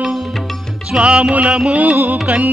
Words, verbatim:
స్వాములము కన్య